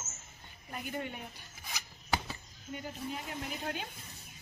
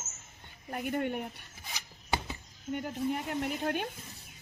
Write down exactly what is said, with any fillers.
লাগি ধৰিলে ইয়াত। এইখিনি এতিয়া ধুনীয়াকৈ মেলি থৈ দিম।